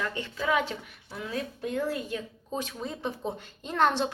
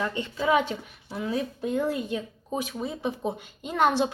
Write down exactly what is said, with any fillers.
Так, і коротше, вони пили якусь випивку і нам